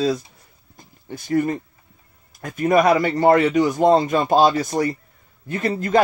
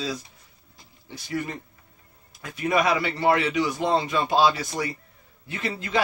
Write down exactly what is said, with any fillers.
is, excuse me, if you know how to make Mario do his long jump, obviously, you can, you got